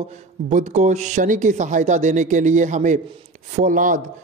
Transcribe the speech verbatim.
बुध को शनि की सहायता देने के लिए हमें फौलाद